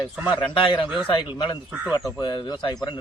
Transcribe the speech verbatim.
சுமார் ரெண்டாயிரம் விவசாயிகள் மேல இந்த சுற்றுவட்ட விவசாய